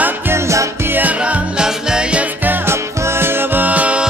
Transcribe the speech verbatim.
aquí en la tierra las leyes